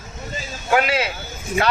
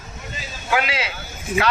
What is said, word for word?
కొన్ని